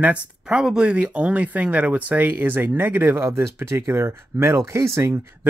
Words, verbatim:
that's probably the only thing that I would say is a negative of this particular metal casing.